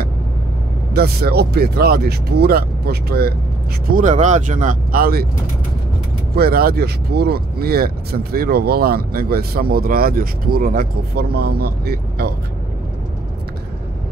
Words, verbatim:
da se opet radi špura, pošto je špura rađena, ali ko je radio špuru nije centrirao volan, nego je samo odradio špuru onako formalno i evo ga.